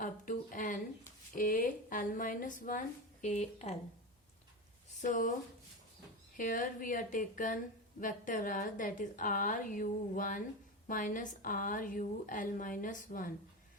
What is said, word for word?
up to n a l minus one a l. So here we are taken vector r, that is r u one minus r u l minus one.